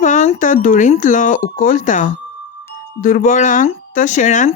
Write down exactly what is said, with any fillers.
वांक तो धुळींतलो उखलता, दुर्बळांक तो शेणांत